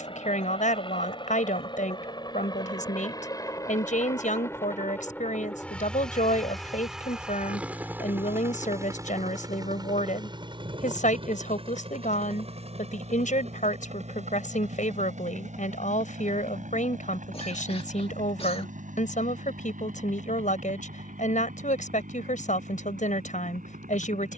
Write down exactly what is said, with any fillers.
carrying all that along, I don't think, grumbled his mate, and Jane's young porter experienced the double joy of faith confirmed and willing service generously rewarded. His sight is hopelessly gone, but the injured parts were progressing favorably, and all fear of brain complications seemed over. And some of her people to meet your luggage, and not to expect you herself until dinner time, as you were